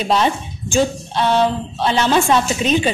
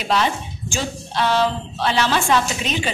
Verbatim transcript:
के बाद जो अलामा साहब तकरीर कर